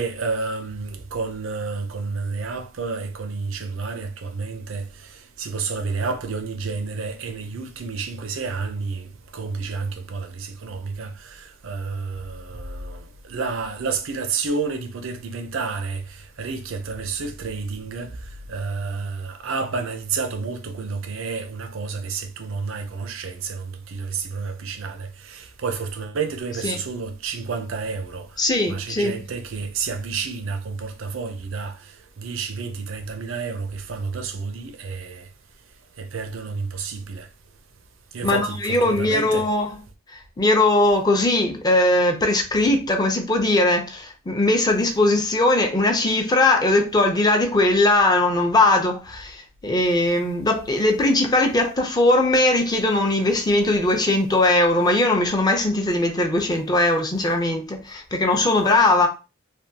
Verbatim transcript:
E, um, con, con le app e con i cellulari attualmente si possono avere app di ogni genere, e negli ultimi cinque sei anni, complice anche un po' la crisi economica, uh, la, l'aspirazione di poter diventare ricchi attraverso il trading Uh, ha banalizzato molto quello che è una cosa che se tu non hai conoscenze non ti dovresti proprio avvicinare. Poi fortunatamente tu hai perso sì. solo cinquanta euro, sì, ma c'è sì. gente che si avvicina con portafogli da dieci, venti, trenta mila euro che fanno da soli e, e perdono l'impossibile. Io ma infatti, no, io mi ero, mi ero così eh, prescritta, come si può dire, messa a disposizione una cifra e ho detto al di là di quella non, non vado. E, le principali piattaforme richiedono un investimento di duecento euro, ma io non mi sono mai sentita di mettere duecento euro sinceramente, perché non sono brava.